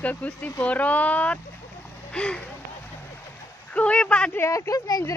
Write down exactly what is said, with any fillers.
ke Gusti Borot. Kuwi Pak De Agus nang